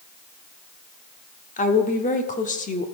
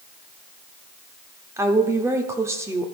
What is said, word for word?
I will be very close to you